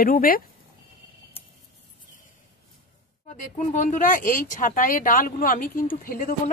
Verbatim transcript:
রুবে। দেখুন বন্ধুরা, এই ছাঁটাইয়ের ডালগুলো আমি কিন্তু ফেলে দেবো না।